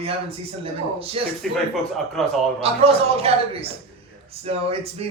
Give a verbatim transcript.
we have in season eleven. Oh. Just sixty-five folks across all across all categories. So it's been